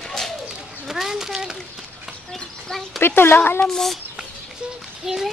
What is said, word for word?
Pito lang, alam mo.